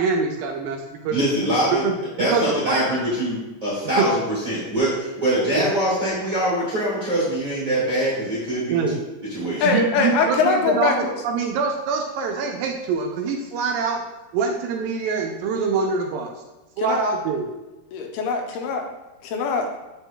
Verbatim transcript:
dynamics got to mess because listen, lobby, that's something I agree with you a thousand percent. What what the Jaguars think we are with Trevor, trust me, you ain't that bad because it could be a situation. Hey, hey, I, can I go back? I mean, those those players, they hate to him because he flat out went to the media and threw them under the bus. Flat out did. Can I? Can I? Can I?